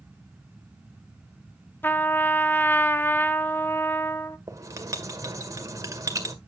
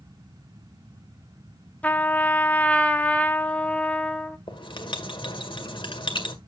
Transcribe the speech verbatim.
(no speech)